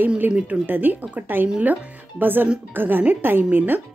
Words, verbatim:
Time limit ఉంటుంది. ఒక టైంలో బజర్ నొక్కగానే టైం ఇన్.